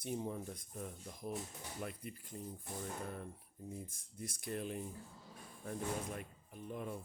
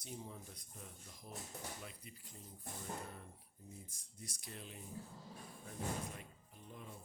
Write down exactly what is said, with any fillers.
team one does uh, the whole like deep cleaning for it, and it needs descaling, and there was like a lot of